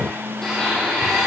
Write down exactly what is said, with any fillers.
(no speech)